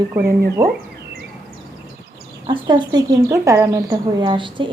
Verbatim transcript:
করে নেব। আস্তে আস্তে কিন্তু ক্যারামেলটা হয়ে আসছে।